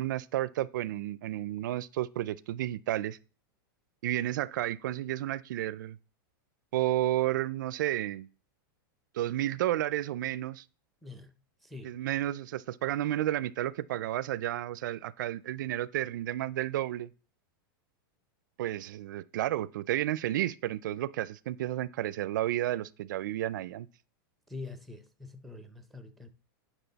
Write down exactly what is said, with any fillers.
una startup o en un, en uno de estos proyectos digitales y vienes acá y consigues un alquiler por, no sé, dos mil dólares o menos, Ya, es sí, menos, o sea, estás pagando menos de la mitad de lo que pagabas allá, o sea, acá el, el dinero te rinde más del doble, pues eh, claro, tú te vienes feliz, pero entonces lo que haces es que empiezas a encarecer la vida de los que ya vivían ahí antes. sí, así es. Ese problema está ahorita.